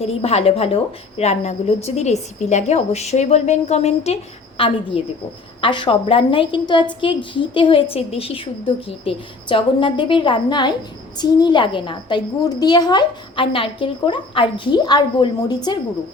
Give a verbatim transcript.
এই ভালো ভালো রান্নাগুলোর যদি রেসিপি লাগে অবশ্যই বলবেন কমেন্টে, আমি দিয়ে দেবো। আর সব রান্নাই কিন্তু আজকে ঘিতে হয়েছে, দেশি শুদ্ধ ঘিতে। জগন্নাথ দেবের রান্নায় চিনি লাগে না, তাই গুড় দিয়ে হয়, আর নারকেল কোড়া আর ঘি আর গোলমরিচের গুঁড়ো।